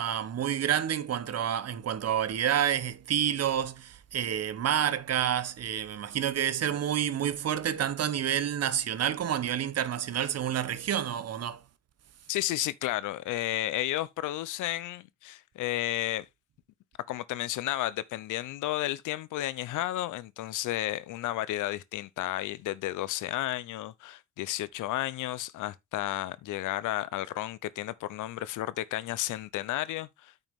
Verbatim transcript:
muy grande en cuanto a, en cuanto a variedades, estilos, eh, marcas. Eh, me imagino que debe ser muy, muy fuerte tanto a nivel nacional como a nivel internacional según la región, ¿o, o no? Sí, sí, sí, claro. Eh, ellos producen, eh, ah, como te mencionaba, dependiendo del tiempo de añejado, entonces una variedad distinta. Hay desde doce años, dieciocho años, hasta llegar a- al ron que tiene por nombre Flor de Caña Centenario,